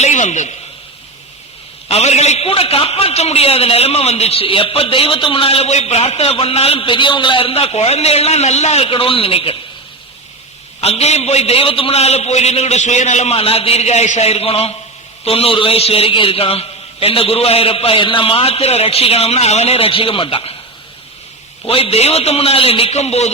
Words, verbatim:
வந்தது. அவர்களை கூட காப்பாற்ற முடியாத நிலைமை வந்துச்சு. எப்ப தெய்வத்து முன்னால போய் பிரார்த்தனை பண்ணாலும் பெரியவங்களா இருந்தா குழந்தைகள்லாம் நல்லா இருக்கணும்னு நினைக்கணும். அங்கேயும் போய் தெய்வத்து முன்னால போய் நின்று சுயநலமா நான் தீர்காயுஷா இருக்கணும், தொண்ணூறு வயசு வரைக்கும் இருக்கணும், என்ன குருவாயூரப்பா என்ன மாத்திர ரட்சிக்கணும்னா அவனே ரட்சிக்க மாட்டான். போய் தெய்வத்து முன்னால நிற்கும் போது